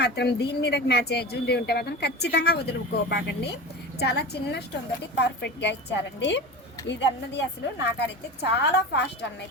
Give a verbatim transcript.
మాత్రం దీని మీద మ్యాచ్ అయ్యే జ్యువెలరీ ఉంటే మాత్రం ఖచ్చితంగా వదులుకోబాకండి. చాలా చిన్న స్టోన్ తోటి పర్ఫెక్ట్గా ఇచ్చారండి. ఇది అన్నది అసలు నాకాడైతే చాలా ఫాస్ట్ రన్